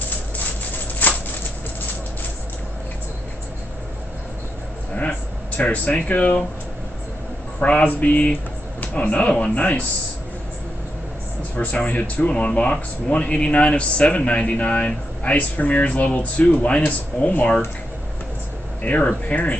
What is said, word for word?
Alright. Tarasenko. Crosby. Oh, another one. Nice. That's the first time we hit two in one box. one eighty-nine of seven ninety-nine. Ice Premier's level two. Linus Ullmark. Heir apparent.